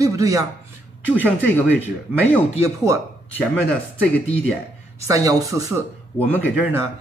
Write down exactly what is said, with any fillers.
对不对呀？就像这个位置没有跌破前面的这个低点三一四四，我们给这儿呢